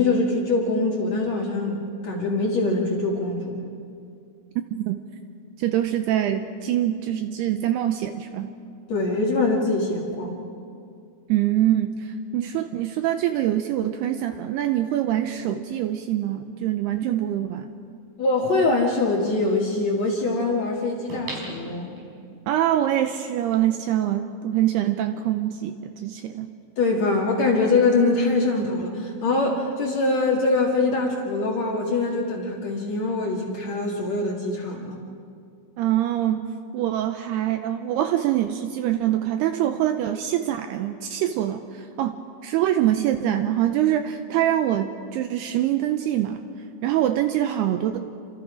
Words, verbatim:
就是去救公主，但是好像感觉没几个人去救公主。这都是在经，就是自己在冒险是吧？对，基本上是自己闲逛。嗯，你说你说到这个游戏，我突然想到，那你会玩手机游戏吗？就你完全不会玩？我会玩手机游戏，我喜欢玩飞机大厨。啊，我也是，我很喜欢玩，我很喜欢当空姐之前。对吧？我感觉这个真的太上头了。然后就是这个飞机大厨的话，我现在就等它更新，因为我已经开了所有的机场了。嗯，我还，呃我好像也是基本上都开，但是我后来给它卸载了，气死我了。哦，是为什么卸载呢？好像就是他让我就是实名登记嘛，然后我登记了好多的